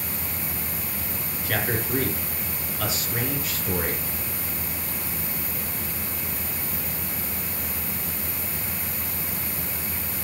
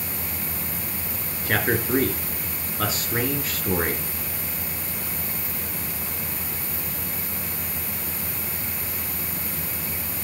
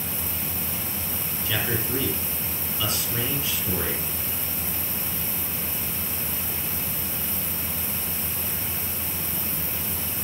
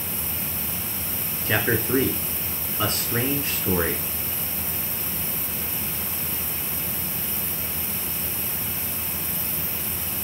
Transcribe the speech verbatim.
Chapter three. A Strange Story.